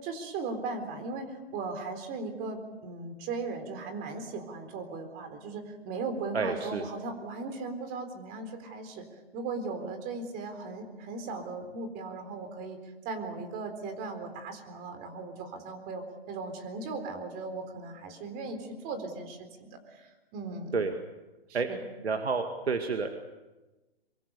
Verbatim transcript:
这是个办法，因为我还是一个嗯 J 人，就还蛮喜欢做规划的。就是没有规划的哎，时候，我是。好像完全不知道怎么样去开始。如果有了这一些很很小的目标，然后我可以在某一个阶段我达成了，然后我就好像会有那种成就感，我觉得我可能还是愿意去做这件事情的。嗯，对，哎，是。然后对，是的。